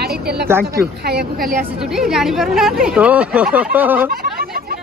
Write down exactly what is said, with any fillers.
thank you खाया को खाली आसी जुडी जानि पारु ना